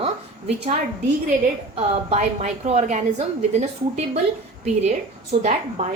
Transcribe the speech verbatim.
uh, which are degraded uh, by microorganism within a suitable period, so that